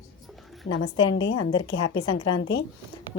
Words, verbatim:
నమస్తే అండి, అందరికీ హ్యాపీ సంక్రాంతి.